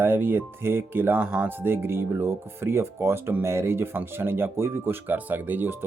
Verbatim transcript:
ਹੈ ਵੀ ਇੱਥੇ ਕਿਲ੍ਹਾ ਹਾਂਸ ਦੇ ਗਰੀਬ ਲੋਕ free of cost marriage function ਜਾਂ ਕੋਈ ਵੀ ਕੁਛ ਕਰ ਸਕਦੇ ਜੀ। ਉਸ ਤੋਂ